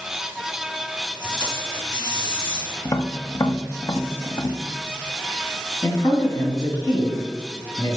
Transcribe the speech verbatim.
In front of him was a key, and it